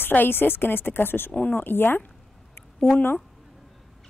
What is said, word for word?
raíces, que en este caso es uno y A, uno,